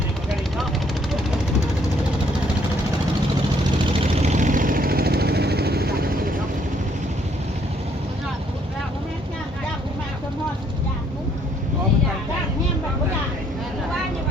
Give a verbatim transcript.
(no speech)